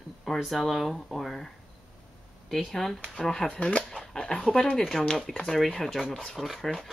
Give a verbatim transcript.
or Zello or Daehyun. I don't have him. I, I hope I don't get Jungkook because I already have Jungkook's photo card.